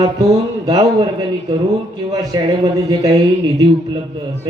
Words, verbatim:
गाव वर्गणी करून किंवा शाळेमध्ये जे काही निधी उपलब्ध असेल